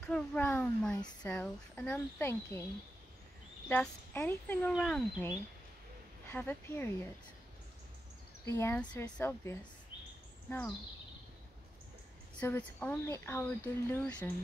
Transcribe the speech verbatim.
look around myself and I'm thinking, does anything around me have a period? The answer is obvious, no. So it's only our delusion